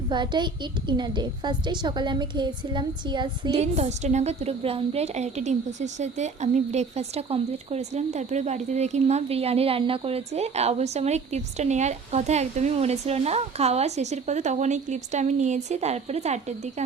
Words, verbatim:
What I it in a day. ফার্স্টেই সকালে আমি খেয়েছিলাম চিয়া সিডস, দেন দশটা নাগাদ দুটো ব্রাউন ব্রেড আর একটা ডিম পোস্টের সাথে আমি ব্রেকফাস্টটা কমপ্লিট করেছিলাম। তারপরে বাড়িতে দেখি মা বিরিয়ানি রান্না করেছে। অবশ্য আমার এই ক্লিপসটা নেওয়ার কথা একদমই মনে ছিল না, খাওয়া শেষের পথে তখন এই ক্লিপসটা আমি নিয়েছি। তারপরে চারটের দিকে